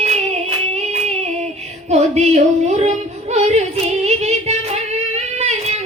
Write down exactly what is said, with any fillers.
കൊതിയൂറും ഒരു ജീവിതം